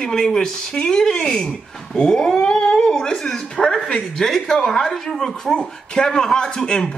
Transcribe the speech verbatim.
when he was cheating. Ooh, this is perfect. J. Cole, how did you recruit Kevin Hart to embrace